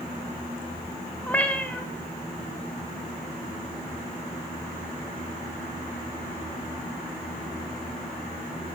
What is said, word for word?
(no speech)